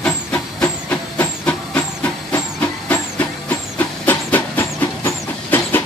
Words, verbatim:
(no speech)